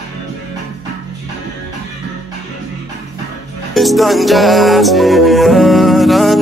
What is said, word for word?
It's done, Jazzy.